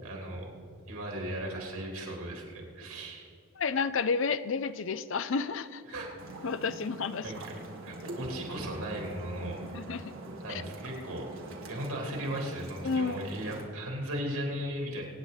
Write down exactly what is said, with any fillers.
あの、今まででやらかしたエピソードですね。これなんかレベレベチでした。私の話。なんか、オチこそないものの、なんか結構、え、ほんと焦りましたよ、その時も。いや、犯罪じゃねえみたいな。